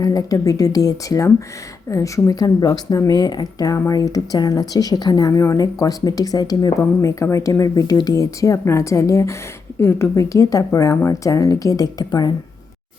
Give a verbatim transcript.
একটা ভিডিও দিয়েছিলাম। সুমি খান ব্লগস নামে একটা আমার ইউটিউব চ্যানেল আছে, সেখানে আমি অনেক কসমেটিক্স আইটেম এবং মেকআপ আইটেমের ভিডিও দিয়েছি। আপনারা চাইলে ইউটিউবে গিয়ে তারপরে আমার চ্যানেলে গিয়ে দেখতে পারেন।